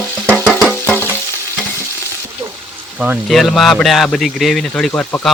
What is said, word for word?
તેલમાં આપણે આ બધી ગ્રેવીને થોડીક વાર પકાવ